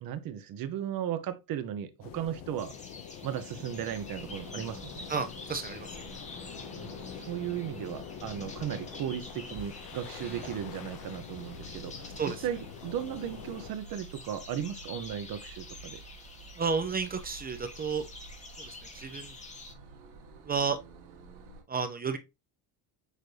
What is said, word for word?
なんて言うんですか、自分は分かってるのに、他の人はまだ進んでないみたいなところありますもんね。ああ、確かにありますよ。そういう意味では、あの、かなり効率的に学習できるんじゃないかなと思うんですけど、そうですね。実際どんな勉強されたりとかありますか？オンライン学習とかで。ああ、オンライン学習だと、そうですね、自分は、あの、予備